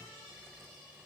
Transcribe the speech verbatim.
(no speech)